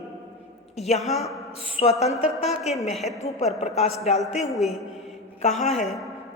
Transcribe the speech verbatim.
यहाँ स्वतंत्रता के महत्व पर प्रकाश डालते हुए कहा है